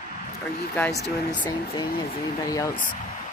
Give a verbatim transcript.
Are you guys doing the same thing? Has anybody else